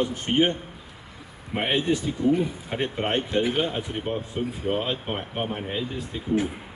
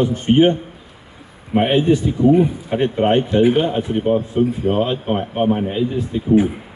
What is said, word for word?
zweitausendvier. Meine älteste Kuh hatte drei Kälber, also die war fünf Jahre alt, war meine älteste Kuh.